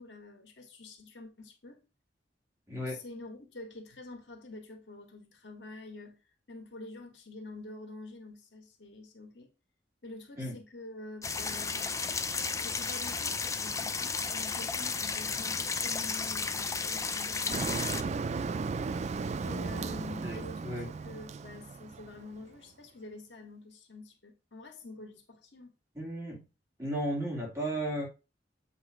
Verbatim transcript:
euh, je sais pas si tu situes un petit peu. Donc Ouais. c'est une route euh, qui est très empruntée, bah, tu vois, pour le retour du travail, euh, même pour les gens qui viennent en dehors d'Angers, donc ça c'est c'est ok. Mais le truc c'est Mm. que euh, bah, je sais pas bien sûr parce que en principe, euh, ma copine elle passe n'importe comment, euh, enfin je sais pas si elle va bien, et, euh, et le truc c'est Ouais. que bah, c'est c'est vraiment dangereux. Je sais pas si vous avez ça à Nantes aussi un petit peu. En vrai c'est une conduite sportive, hein. Mm. Non, nous, on n'a pas.